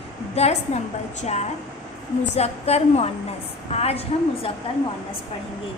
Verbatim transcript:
दर्स number चार मुज़क्कर मुअन्नस। आज हम मुज़क्कर मुअन्नस पढ़ेंगे।